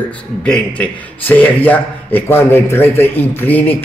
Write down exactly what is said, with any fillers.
gente seria, e quando entrete in clinica